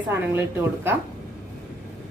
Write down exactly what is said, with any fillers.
സാധനങ്ങൾ ഇട്ട് കൊടുക്കാം.